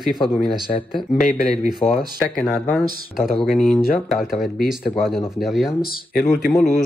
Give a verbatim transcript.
FIFA duemilasette, Beyblade V-Force, Tekken Advance, Tartarughe Ninja, Altered Beast, Guardian of the Realms e l'ultimo l'uso